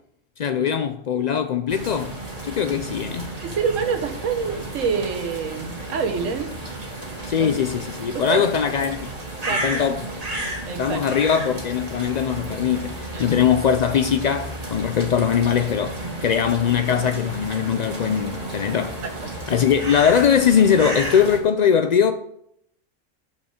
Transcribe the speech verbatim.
O sea, ¿lo hubiéramos poblado completo? Yo creo que sí, ¿eh? El ser humano es bastante hábil, ¿eh? Sí, sí, sí, sí, sí. Por algo están acá, están top. Estamos arriba porque nuestra mente nos lo permite. No tenemos fuerza física con respecto a los animales, pero creamos una casa que los animales nunca lo pueden penetrar. Así que, la verdad te voy a ser sincero, estoy recontra divertido,